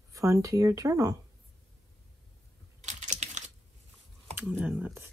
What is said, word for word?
fun to your journal. And then let's